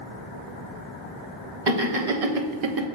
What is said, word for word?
(no speech)